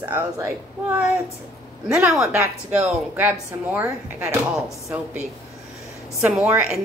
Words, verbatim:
I was like, what? And then I went back to go grab some more. I got it all soapy. Some more, and